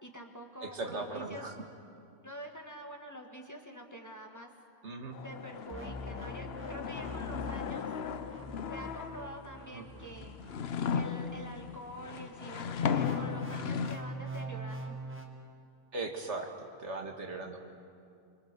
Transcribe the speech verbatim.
Y tampoco Exacto, no, los para vicios nada. no dejan nada bueno los vicios, sino que nada más Ujú. te perjudiquen, ¿no? Ya creo que ya con los años se ha comprobado también que el el alcohol y el cigarro con los años te van deteriorando. Exacto, te van deteriorando.